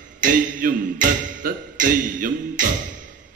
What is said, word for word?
തെയ്യും തത്ത തെയ്യും ത